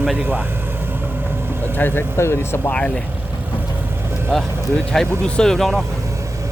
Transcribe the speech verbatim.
ไปดีกว่าใช้แท็กเตอร์นี่สบายเลยเออหรือใช้บูลดูเซอร์น้องเนาะ